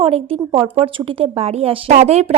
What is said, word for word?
অনেকদিন পরপর ছুটিতে বাড়ি আসে তাদের